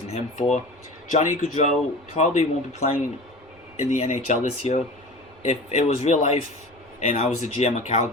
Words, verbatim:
him for. Johnny Gaudreau probably won't be playing in the N H L this year. If it was real life and I was the G M of Calgary,